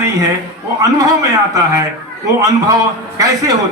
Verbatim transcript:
नहीं है, वो अनुभव में आता है। वो अनुभव कैसे होता